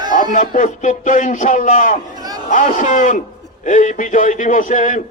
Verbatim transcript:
আমরা প্রস্তুত তো ইনশাআল্লাহ। আসুন এই বিজয় দিবসে